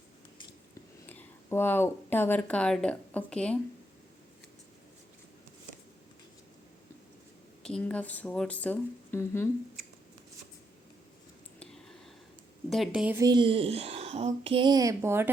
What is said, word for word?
Wow, tower card. Okay, king of swords, the devil. Okay, bottom